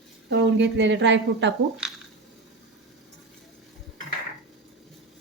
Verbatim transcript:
तळून घेतलेले ड्रायफ्रूट टाकू.